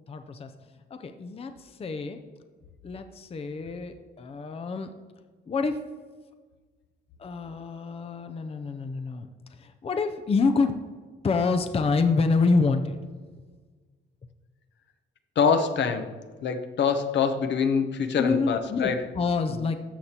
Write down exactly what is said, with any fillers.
thought process. Okay, let's say, let's say, um, what if, uh, no, no, no, no, no, no. What if you could pause time whenever you wanted? Toss time, like toss toss between future No, no, and past, no, right? pause, like